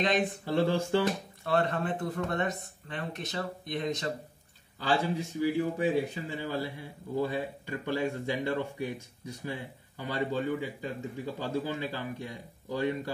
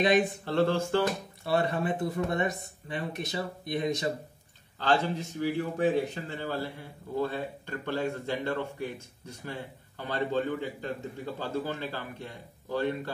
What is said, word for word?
Guys, hello दोस्तों, और हम है तूफान ब्रदर्स। मैं हूं केशव, ये है ऋषभ। आज हम जिस वीडियो पे रिएक्शन देने वाले हैं वो है triple x gender of cage, जिसमें हमारी बॉलीवुड एक्टर दीपिका पादुकोण ने काम किया है और इनका